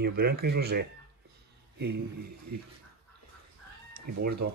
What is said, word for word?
Vinho branco e rosé. E, e, e bordeaux.